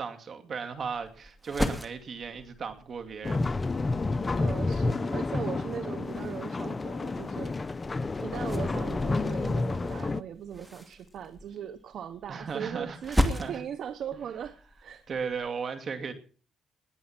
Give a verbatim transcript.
上手，不然的话就会很没体验，一直打不过别人。而且我是那种比较容易上火，一旦我想，我也不怎么想吃饭，就是狂打，所以说其实挺挺影响生活的。对对，我完全可以